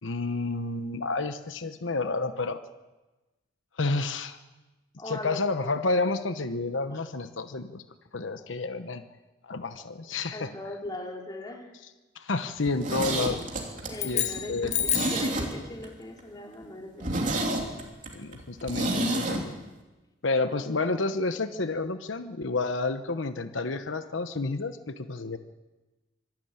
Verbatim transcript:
Mm, ay, es que sí es medio raro, pero pues, O si acaso a lo algo. mejor podríamos conseguir armas en Estados Unidos, porque pues ya ves que ya venden armas, ¿sabes? En todos lados, ¿verdad? Sí, en todos lados. Y Eh, no eres este, especial. Si no tienes el arma, no eres especial. justamente. Pero pues bueno, entonces esa sería una opción. Igual como intentar viajar a Estados Unidos, porque pues ya